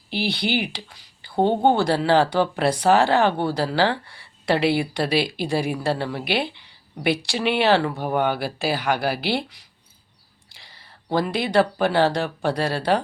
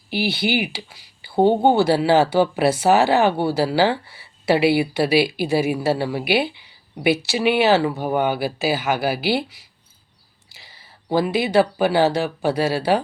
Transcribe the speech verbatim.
ಈ ಹೀಟ್ ಹೋಗುವುದನ್ನು ಅಥವಾ ಪ್ರಸಾರ ಆಗುವುದನ್ನು ತಡೆಯುತ್ತದೆ. ಇದರಿಂದ ನಮಗೆ ಬೆಚ್ಚನೆಯ ಅನುಭವ ಆಗುತ್ತೆ. ಹಾಗಾಗಿ ಒಂದೇ ದಪ್ಪನಾದ ಪದರದ